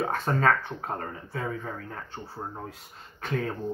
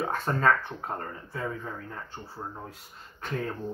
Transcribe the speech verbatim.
That's a natural colour in it, very, very natural for a nice clear water.